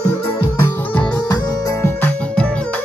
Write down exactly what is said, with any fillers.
(no speech)